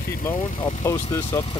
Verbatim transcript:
Keep mowing. I'll post this up.